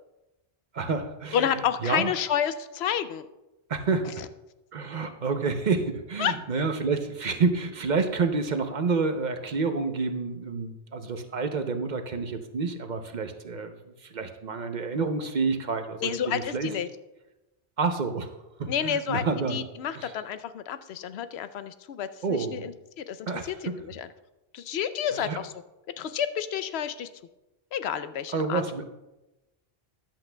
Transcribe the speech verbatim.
Und er hat auch keine Ja. Scheu, es zu zeigen. Okay. Na ja, vielleicht vi vielleicht könnte es ja noch andere, äh, Erklärungen geben. Ähm, also, das Alter der Mutter kenne ich jetzt nicht, aber vielleicht äh, vielleicht mangelnde Erinnerungsfähigkeit oder Ne, solche so Dinge. alt ist Vielleicht die ist nicht. ach so. Ne, ne, so alt Na die die dann. macht das dann einfach mit Absicht. Dann hört die einfach nicht zu, weil's sie nicht Oh. interessiert. Es interessiert sie nämlich einfach. D die die ist einfach so. Interessiert mich nicht, höre ich nicht zu. Egal in welchem Also, was Alter.